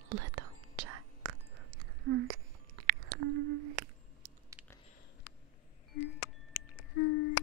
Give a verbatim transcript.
Little Jack. Mm. Mm. Mm.